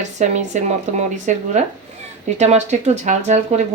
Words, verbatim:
আমি এর মতো মরিচের গুঁড়া, এটা মাছটা একটু ঝাল ঝাল করে